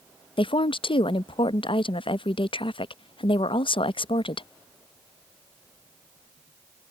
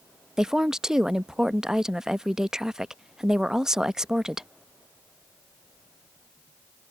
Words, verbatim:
They formed, too, an important item of everyday traffic, and they were also exported.